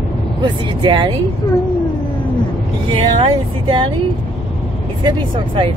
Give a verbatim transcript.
Was he your daddy? Mm. Yeah, is he daddy? He's gonna be so excited.